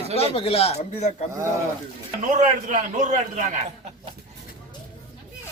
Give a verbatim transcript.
நூறு ரூபாய் எடுத்துட்டாங்க நூறு ரூபாய் எடுத்துட்டாங்க